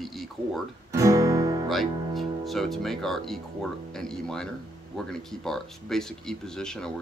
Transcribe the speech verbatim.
the E chord, right? So to make our E chord an E minor, we're going to keep our basic E position and we're